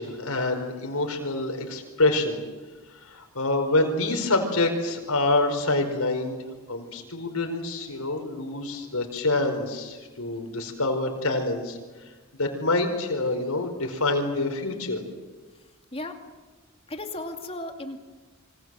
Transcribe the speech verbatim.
and emotional expression. Uh, when these subjects are sidelined, um, students, you know, lose the chance to discover talents that might, uh, you know, define their future. Yeah, it is also important